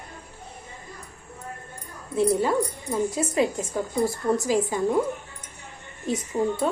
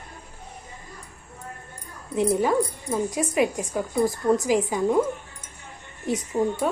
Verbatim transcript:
దీన్ని ఇలా మంచిగా స్ప్రెడ్ చేసుకో. టూ స్పూన్స్ వేసాను. ఈ స్పూన్తో